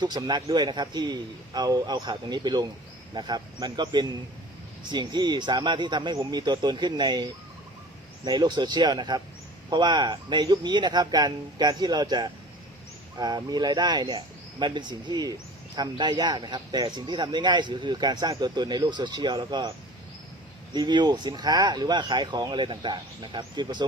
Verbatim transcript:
ทุกสำนักด้วยนะครับที่เอาเอาข่าวตรงนี้ไปลงนะครับมันก็เป็นสิ่งที่สามารถที่ทำให้ผมมีตัวตนขึ้นในในโลกโซเชียลนะครับเพราะว่าในยุคนี้นะครับการการที่เราจะมีรายได้เนี่ยมันเป็นสิ่งที่ทำได้ยากนะครับแต่สิ่งที่ทำได้ง่ายสุดคือการสร้างตัวตนในโลกโซเชียลแล้วก็รีวิวสินค้าหรือว่าขายของอะไรต่างๆนะครับจุดประสงค์